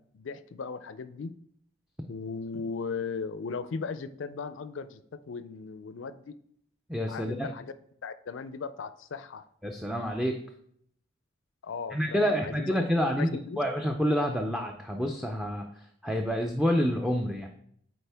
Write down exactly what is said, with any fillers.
ضحك بقى والحاجات دي. و... ولو في بقى جتات بقى نأجر جتات ون... ونودي. يا عارف انت سلام. الحاجات بتاعت زمان دي بقى بتاعت الصحة. يا سلام عليك. اه احنا كده احنا فعايزين كده كده قاعدين اماكن. اسبوع يا باشا، كل ده هدلعك. هبص ه... هيبقى اسبوع للعمر يعني.